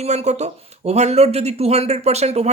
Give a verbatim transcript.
মান কত, ওভারলোড যদি টু হান্ড্রেড পার্সেন্ট ওভার